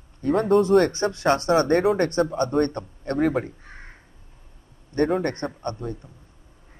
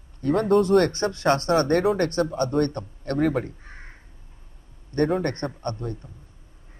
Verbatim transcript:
Even those who accept Shastra, they don't accept Advaitam, everybody. They don't accept Advaitam.